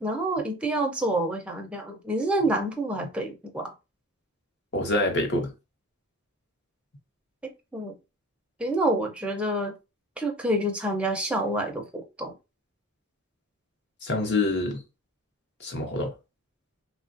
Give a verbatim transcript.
然后一定要做，我想想，你是在南部还是北部啊？我是在北部的。哎，嗯，哎，那我觉得就可以去参加校外的活动，像是什么活动？